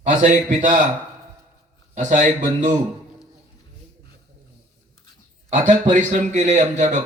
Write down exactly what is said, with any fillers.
असा एक पिता, असा एक बंधू, अथक परिश्रम केले आमच्या डॉक्टर